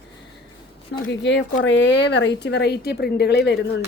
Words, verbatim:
നോക്കിക്കേ, കുറേ variety variety പ്രിന്റുകൾ വരുന്നുണ്ട്.